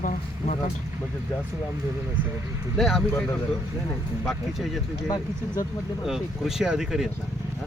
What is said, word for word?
म्हणजे जास्त लांब झालं नसेल. नाही आम्ही काय करतो, नाही नाही बाकीच्या याच्यातले जे कृषी अधिकारी आहेत ना